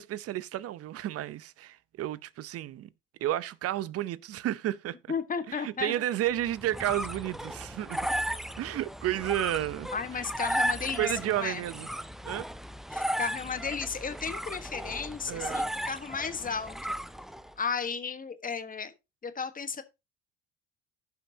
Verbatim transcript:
especialista não, viu? Mas eu, tipo assim, eu acho carros bonitos. Tenho desejo de ter carros bonitos. Coisa. Ai, mas carro é uma delícia. Coisa de homem né? mesmo. Hã? Carro é uma delícia. Eu tenho preferência, assim, é. por carro mais alto. Aí, é, eu tava pensando.